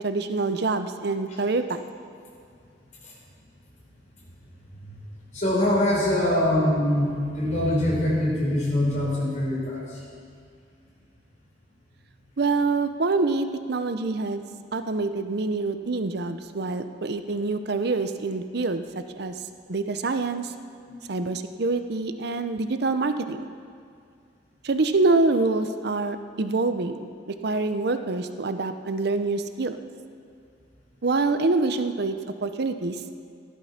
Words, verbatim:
traditional jobs and career path. So how has um, technology affected traditional jobs and career paths? Well, for me, technology has automated many routine jobs while creating new careers in fields such as data science, cybersecurity, and digital marketing. Traditional roles are evolving, requiring workers to adapt and learn new skills. While innovation creates opportunities,